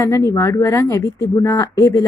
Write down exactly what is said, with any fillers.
යන්න නිවාඩු අරන් ඇවිත් තිබුණා. ඒ